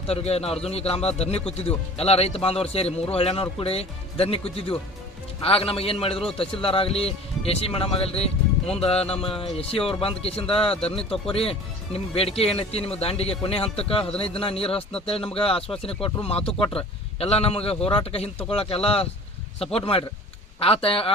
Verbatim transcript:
ಅವರಿಗೆ ನಾವು ಅರ್ಜುನ್ಗಿ ಗ್ರಾಮದ ಧರಣಿ ಕೂತಿದ್ವಿ, ಎಲ್ಲ ರೈತ ಬಾಂಧವರು ಸೇರಿ ಮೂರು ಹಳ್ಳಿಯನವ್ರು ಕೂಡ ಧರಣಿ ಕೂತಿದ್ವಿ. ಆಗ ನಮಗೆ ಏನು ಮಾಡಿದ್ರು, ತಹಸೀಲ್ದಾರ್ ಆಗಲಿ ಎ ಸಿ ಮೇಡಮ್ ಆಗಲ್ರಿ, ಮುಂದೆ ನಮ್ಮ ಎಸ್ ಸಿ ಅವ್ರು ಬಂದ ಕೇಸಿಂದ ಧರಣಿ ತಗೋರಿ, ನಿಮ್ಮ ಬೇಡಿಕೆ ಏನೈತಿ, ನಿಮ್ಗೆ ದಾಂಡಿಗೆ ಕೊನೆ ಹಂತಕ್ಕೆ ಹದಿನೈದು ದಿನ ನೀರು ಹಸ್ತಂತೇಳಿ ನಮ್ಗೆ ಆಶ್ವಾಸನೆ ಕೊಟ್ಟರು, ಮಾತು ಕೊಟ್ರು. ಎಲ್ಲ ನಮಗೆ ಹೋರಾಟಕ್ಕೆ ಹಿಂದೆ ತೊಗೊಳಕ್ಕೆ ಎಲ್ಲ ಸಪೋರ್ಟ್ ಮಾಡಿರಿ. ಆ ತ